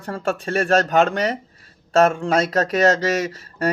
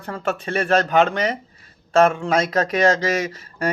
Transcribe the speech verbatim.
সময় তার ছেলে যায় ভাড় মেয়ে, তার নায়িকাকে আগে